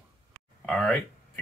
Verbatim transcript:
All right.